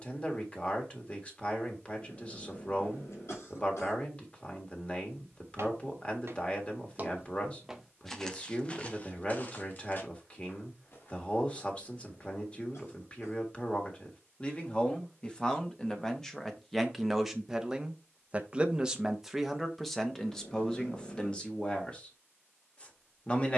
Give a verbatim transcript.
tender regard to the expiring prejudices of Rome, the barbarian declined the name, the purple, and the diadem of the emperors, but he assumed under the hereditary title of king the whole substance and plenitude of imperial prerogative. Leaving home, he found in a venture at Yankee notion peddling that glibness meant three hundred percent in disposing of flimsy wares. Nomination